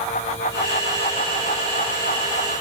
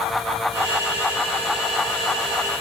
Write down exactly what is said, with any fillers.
(no speech)